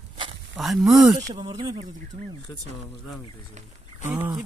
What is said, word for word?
I moved.